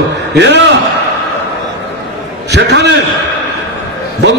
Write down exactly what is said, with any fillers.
এরা সেখানে